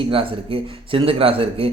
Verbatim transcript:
Cross இருக்குது, சிந்து cross இருக்குது.